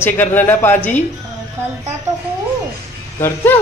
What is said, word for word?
अच्छे करना ना पाजी। करता तो हूँ। करते हो?